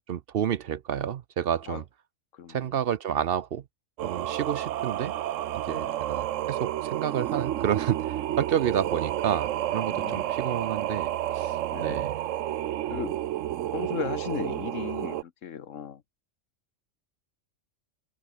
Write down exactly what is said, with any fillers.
좀 도움이 될까요? 제가 아 좀 그럼요. 생각을 좀 안 하고 좀 쉬고 싶은데 이제 제가 계속 생각을 하는 그런 성격이다 보니까 그런 것도 좀 피곤한데 네. 네. 그 평소에 하시는 일이 그렇게 어